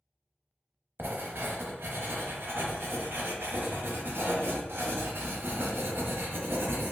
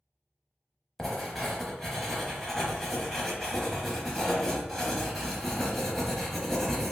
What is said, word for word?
(no speech)